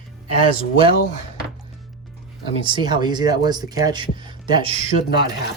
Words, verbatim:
as well. I mean, see how easy that was to catch? That should not happen.